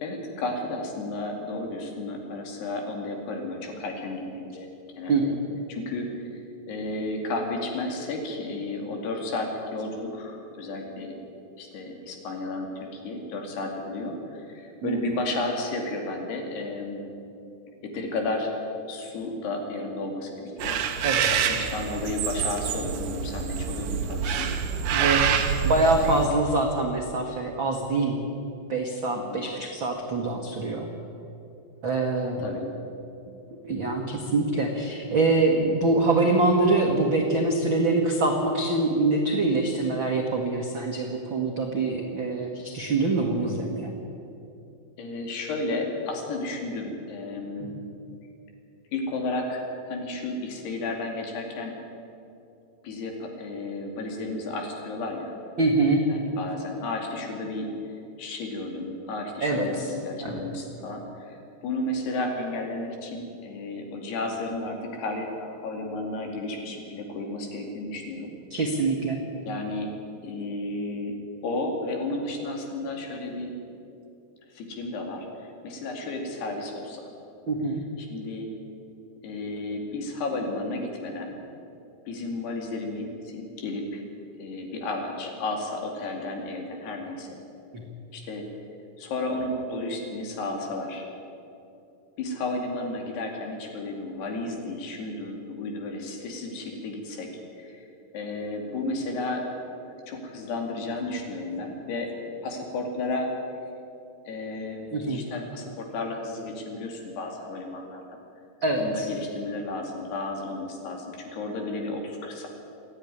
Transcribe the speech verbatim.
Evet, kahve de aslında doğru diyorsun. Ara sıra onu da yaparım, böyle, çok erken gidince Hı genelde. hı. Çünkü, eee, kahve içmezsek, eee, o dört saatlik yolculuk özellikle, işte, İspanya'dan Türkiye dört saat oluyor. Böyle, bir baş ağrısı yapıyor bende. Emm, yeteri kadar su da yanımda olması gerekiyor. Evet. O işten dolayı baş ağrısı oluyor. Bilmiyorum sende hiç oluyor mu bu tarz bir şey? Evet, bayağı fazla zaten mesafe, az değil. beş saat, beş buçuk saat buradan sürüyor. Eee, Tabii. yani kesinlikle. Eee, bu havalimanları, bu bekleme sürelerini kısaltmak için ne tür iyileştirmeler yapabilir sence? Bu konuda bir, eee, hiç düşündün mü bunun üzerine? Eee, şöyle, aslında düşündüm. Emm, ilk olarak, hani, şu X-ray'lerden geçerken bizi ha eee, valizlerimizi açtırıyorlar ya, Hı hı. hani, bazen, "A, işte, şurada bir şişe gördüm. A, işte, şurada bir Evet, sizi açabilir evet. misin?" falan. Bunu mesela engellemek için, eee, o cihazların artık her havalimanına geniş bir şekilde koyulması gerektiğini düşünüyorum. Kesinlikle. Yani, eee, o ve onun dışında aslında şöyle bir fikrim de var. Mesela şöyle bir servis olsa, Hı hı. şimdi, eee, biz havalimanına gitmeden bizim valizlerimizi gelip, eee, bir araç alsa otelden, evden her neyse, işte, sonra onun lojistiğini sağlasalar, biz havalimanına giderken hiç böyle bir valizdi, şuydu, buydu, böyle stressiz bir şekilde gitsek, eee, bu mesela çok hızlandıracağını düşünüyorum ben ve pasaportlara, eee, Hı hı. dijital pasaportlarla hızlı geçebiliyorsun bazı havalimanlarında. Onu da Evet. geliştirmeleri lazım, daha hızlı olması lazım. Çünkü orada bile bir otuz kırk saat